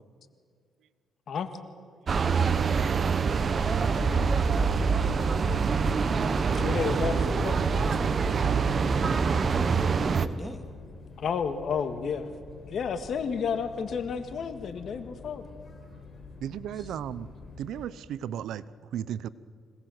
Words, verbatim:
好。Oh, oh, yeah. Yeah, I said you got up until next Wednesday, the day before. Did you guys, um, did we ever speak about, like, who you think